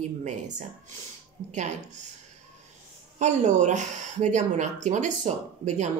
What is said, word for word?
il mese. Ok, allora vediamo un attimo, adesso vediamo